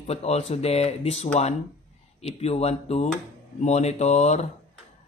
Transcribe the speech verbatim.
Put also the this one if you want to monitor